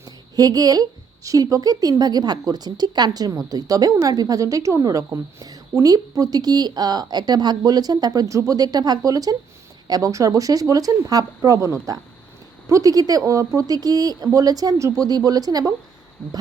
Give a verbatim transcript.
Hegel শিল্পকে তিন ভাগে ভাগ করেছেন, ঠিক কান্টের মতোই, তবে ওনার বিভাজনটা একটু অন্যরকম। উনি প্রতীকী একটা ভাগ বলেছেন, তারপর ধ্রুপদী একটা ভাগ বলেছেন, এবং সর্বশেষ বলেছেন ভাব প্রবণতা। প্রতীকীতে প্রতীকী বলেছেন, ধ্রুপদী বলেছেন এবং